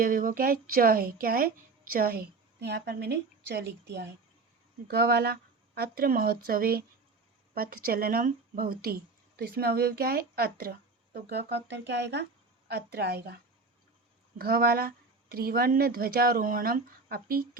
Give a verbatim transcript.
देखो क्या है, च है, क्या है, च है, तो यहाँ पर मैंने च लिख दिया है। ग वाला अत्र महोत्सवे पथचलनम भवति, तो इसमें अवयव क्या है, अत्र, तो ग का उत्तर क्या आएगा, अत्र आएगा। घ वाला त्रिवर्ण ध्वजारोहणम अपि